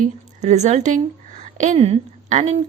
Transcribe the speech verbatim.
resulting in an